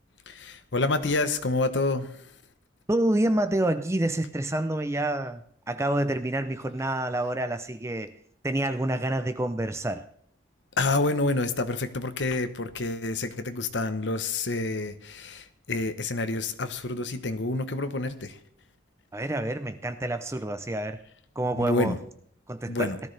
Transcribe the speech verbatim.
Hola Matías, ¿cómo va todo? Todo bien, Mateo, aquí desestresándome ya. Acabo de terminar mi jornada laboral, así que tenía algunas ganas de conversar. Ah, bueno, bueno, está perfecto porque, porque sé que te gustan los eh, eh, escenarios absurdos y tengo uno que proponerte. A ver, a ver, me encanta el absurdo, así, a ver cómo Bueno, podemos bueno, contestar.